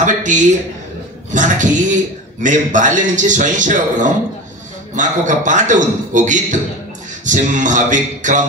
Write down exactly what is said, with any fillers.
కాబట్టి మనకి మేము బాల్యం నుంచి స్వయం సేవకులం. మాకు ఒక పాట ఉంది, ఓ గీత్, సింహ విక్రమ